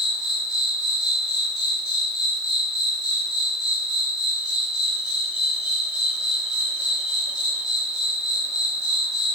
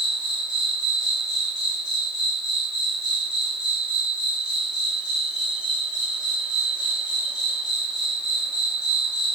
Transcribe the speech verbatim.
(no speech)